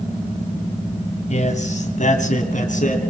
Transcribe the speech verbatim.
Yes, that's it, that's it.